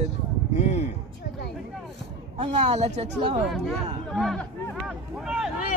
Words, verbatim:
Mm. Ang ala chatlon. Yeah.